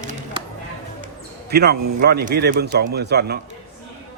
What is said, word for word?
พี่น้องรอดนี่คือได้เบิ่งสองมือซ้อนเนาะ